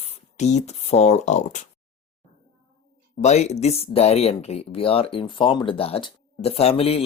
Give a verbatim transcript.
teeth fall out. By this diary entry, we are informed that the family